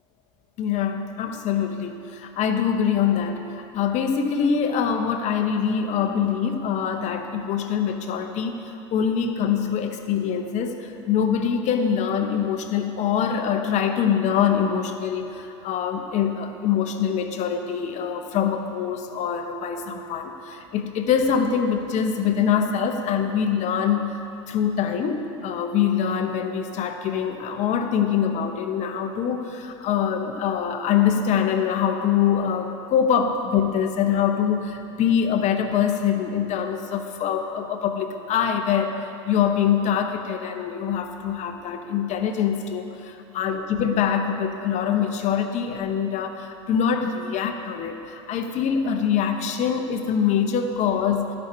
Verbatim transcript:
Yeah, absolutely. I do agree on that. Uh, basically, uh, what I really uh, believe uh, that emotional maturity only comes through experiences. Nobody can learn emotional or uh, try to learn emotional um, em- uh, emotional maturity uh, from a course or by someone. It, it is something which is within ourselves, and we learn through time. Uh, we learn when we start giving or thinking about it and how to um, uh, understand and how to uh, cope up with this and how to be a better person in terms of uh, a a public eye where you're being targeted, and you have to have that intelligence to and give it back with a lot of maturity and uh, do not react on it. I feel a reaction is the major cause